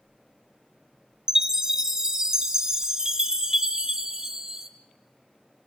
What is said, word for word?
(no speech)